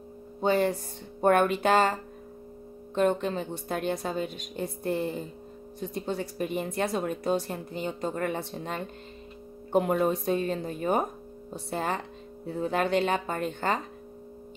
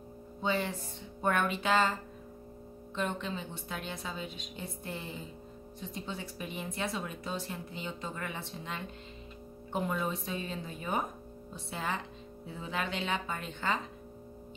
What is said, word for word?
Pues por ahorita creo que me gustaría saber este sus tipos de experiencias, sobre todo si han tenido T O C relacional como lo estoy viviendo yo, o sea, de dudar de la pareja